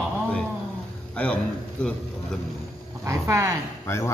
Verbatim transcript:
哦，对，还有我们这个我们的白饭，白饭。